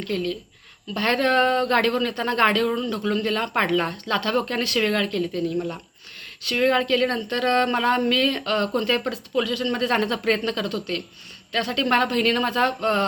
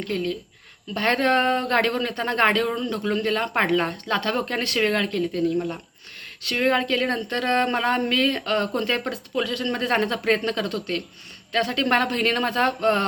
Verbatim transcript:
केली. बाहेर गाडीवरून येताना गाडीवरून ढकलून दिला, पाडला. लाथाबोक्याने शिवेगाळ केली त्यांनी मला. शिवेगाळ केल्यानंतर मला मी कोणत्याही परिस्थितीत पोलीस स्टेशनमध्ये जाण्याचा प्रयत्न करत होते. त्यासाठी मला बहिणीनं माझा